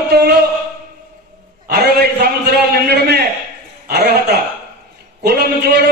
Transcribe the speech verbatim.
అరవై సంవత్సరాలు నిండడమే అర్హత. కులం చూడ